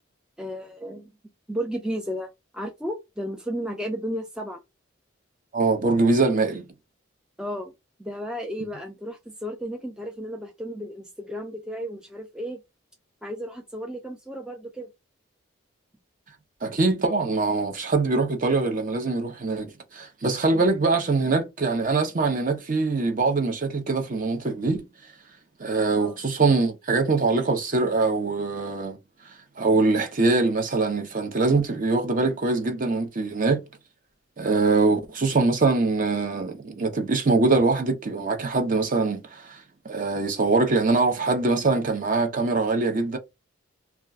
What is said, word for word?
آه برج بيزا ده عارفه؟ ده المفروض من عجائب الدنيا السبعة. اه، برج بيزا المائل. اه ده بقى ايه بقى، انت رحت اتصورت هناك؟ انت عارف ان انا بهتم بالانستجرام بتاعي ومش عارف ايه، عايزه اروح اتصور لي كام صوره برضو كده. اكيد طبعا، ما هو مفيش حد بيروح ايطاليا غير لما لازم يروح هناك. بس خلي بالك بقى، عشان هناك يعني انا اسمع ان هناك في بعض المشاكل كده في المناطق دي. آه، اه وخصوصا حاجات متعلقة بالسرقة او او الاحتيال مثلا، فانت لازم تبقي واخده بالك كويس جدا وانت هناك. آه، وخصوصا مثلا آه، ما تبقيش موجوده لوحدك، يبقى معاكي حد مثلا آه، يصورك، لان انا اعرف حد مثلا كان معاه كاميرا غاليه جدا.